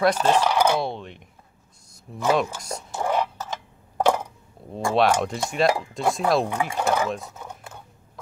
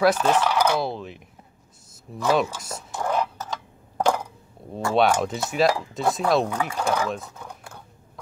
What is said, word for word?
press this. Holy smokes. Wow, did you see that? Did you see how weak that was?